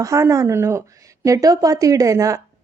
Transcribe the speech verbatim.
మహానానును నెటోపాతీయుడైన